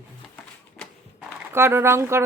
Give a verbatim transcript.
করো রং করো।